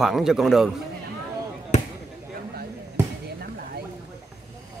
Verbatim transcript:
phẳng cho con đường.